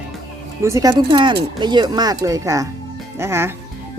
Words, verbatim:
ดูสิคะทุกท่านได้เยอะมากเลยค่ะนะคะ